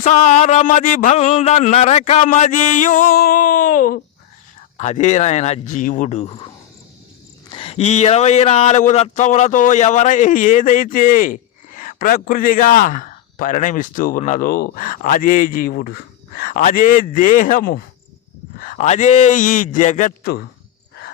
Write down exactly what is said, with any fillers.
సారమది బంధ నరకమదియు. అదే నాయన జీవుడు. ఈ ఇరవై నాలుగు తత్వములతో ఎవర ఏదైతే ప్రకృతిగా పరిణమిస్తూ ఉన్నదో అదే జీవుడు, అదే దేహము, అదే ఈ జగత్తు.